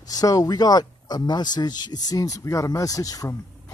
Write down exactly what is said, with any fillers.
So we got a message. It seems we got a message from